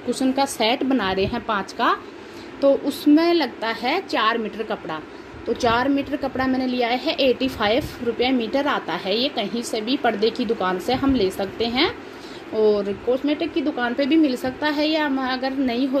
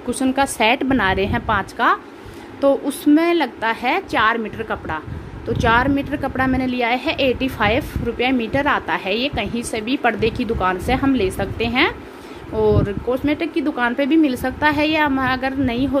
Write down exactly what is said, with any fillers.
Cushion का set बना रहे हैं पाँच का, तो उसमें लगता है चार मीटर कपड़ा। तो चार मीटर कपड़ा मैंने लिया है एटी फाइव रुपये मीटर आता है। ये कहीं से भी पर्दे की दुकान से हम ले सकते हैं और कॉस्मेटिक की दुकान पे भी मिल सकता है, या अगर नहीं हो